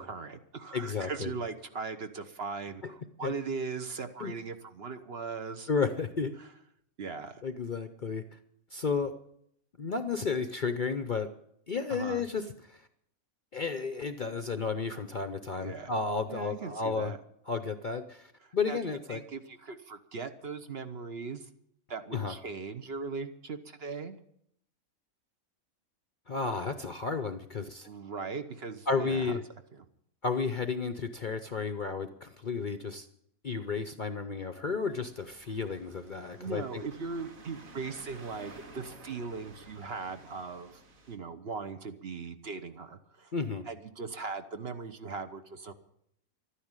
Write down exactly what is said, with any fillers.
current because you're Exactly. like trying to define what it is, separating it from what it was. Right. Yeah. Exactly. So, not necessarily triggering, but yeah, it Uh-huh. it's just it it does annoy me from time to time. Yeah. I'll Yeah, I I'll can see I'll, uh, that. I'll get that. But Now, again, do you it's think like if you could forget those memories, that would Uh-huh. change your relationship today? Ah, that's a hard one because Right? Because are yeah, how we does that feel? are we heading into territory where I would completely just erase my memory of her or just the feelings of that? Because I No, think if you're erasing, like, the feelings you had of, you know, wanting to be dating her, Mhm. and you just had the memories you had were just of